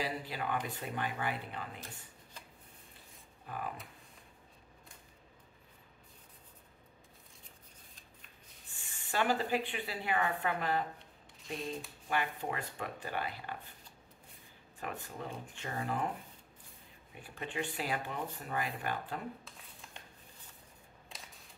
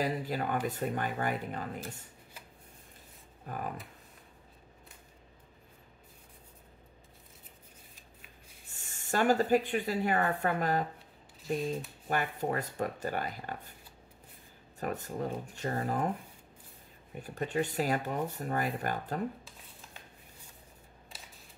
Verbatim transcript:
And, you know, obviously my writing on these. Um, some of the pictures in here are from uh, the Black Forest book that I have. So it's a little journal where you can put your samples and write about them.